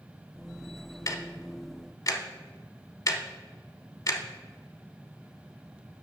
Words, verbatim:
(no speech)